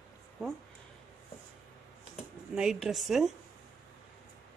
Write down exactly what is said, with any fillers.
night dress